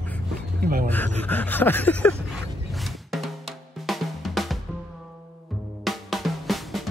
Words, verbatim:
You might want to delete that.